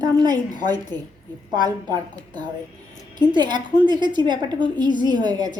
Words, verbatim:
পারতাম না এই ভয়তে পাল্প বার করতে হবে, কিন্তু এখন দেখেছি ব্যাপারটা খুব ইজি হয়ে গেছে।